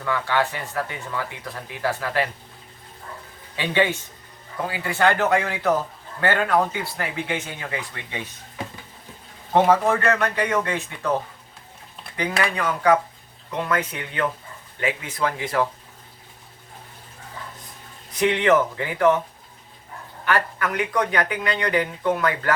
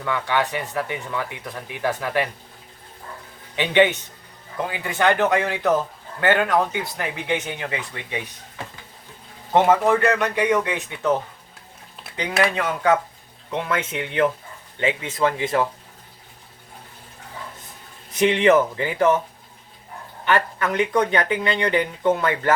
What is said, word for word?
sa mga cousins natin, sa mga titos and titas natin. And guys, kung interesado kayo nito, meron akong tips na ibigay sa inyo guys. Wait guys. Kung mag-order man kayo guys nito, tingnan nyo ang cup kung may silyo. Like this one guys oh. Silyo, ganito. At ang likod niya, tingnan nyo din kung may black.